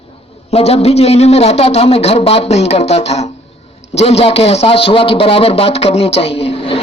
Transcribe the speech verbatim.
मैं जब भी जेएनयू में रहता था मैं घर बात नहीं करता था। जेल जाके एहसास हुआ कि बराबर बात करनी चाहिए।